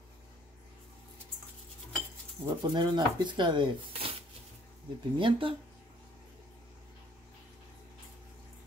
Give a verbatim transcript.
Voy a poner una pizca de, de pimienta.